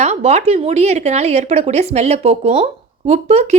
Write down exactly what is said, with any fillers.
பாட்டில் மூடியே இருக்கனால ஏற்படக்கூடிய ஸ்மெல்லை போக்கும். உப்பு